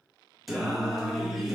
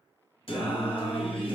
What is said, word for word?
Die.